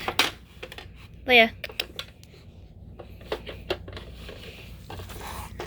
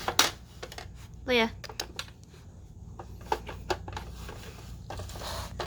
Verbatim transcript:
Leah.